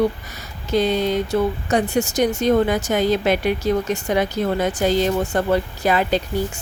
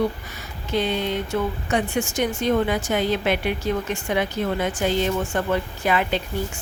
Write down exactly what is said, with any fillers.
कि जो कंसिस्टेंसी होना चाहिए बैटर की वो किस तरह की होना चाहिए वो सब, और क्या टेक्निक्स